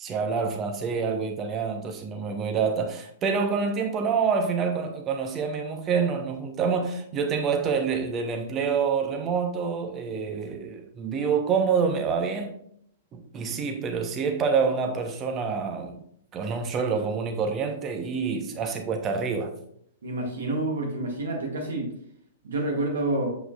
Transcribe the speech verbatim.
sé hablar francés, algo de italiano, entonces no me, me agrada. Pero con el tiempo no, al final con- conocí a mi mujer, nos, nos juntamos. Yo tengo esto del, del empleo remoto, eh, vivo cómodo, me va bien. Y sí, pero si es para una persona con un sueldo común y corriente y hace cuesta arriba. Me imagino, porque imagínate, casi, yo recuerdo.